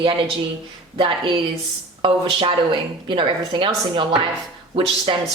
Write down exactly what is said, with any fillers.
the energy that is overshadowing, you know, everything else in your life, which stems